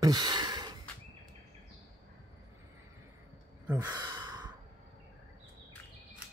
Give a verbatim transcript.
Oof. Oof.